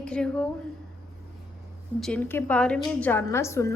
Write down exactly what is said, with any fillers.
देख रहे हो, जिनके बारे में जानना सुनना